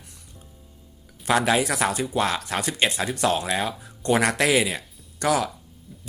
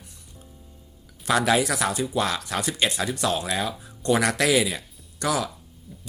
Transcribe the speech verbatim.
ฟานไดค์ก็สามสิบกว่าสามสิบเอ็ด สามสิบสองแล้วโกนาเต้เนี่ยก็